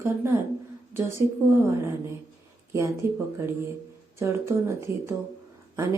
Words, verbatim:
કરનાર જોશીકુવાવાળાને ક્યાંથી પકડીએ? ચડતો નથી તો આને